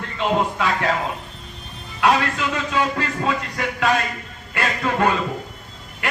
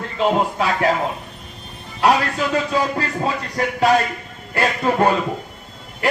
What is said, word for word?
অবস্থা কেমন আমি শুধু চব্বিশ পঁচিশের টাই একটু বলবো।